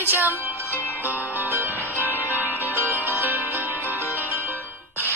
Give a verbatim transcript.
Canım.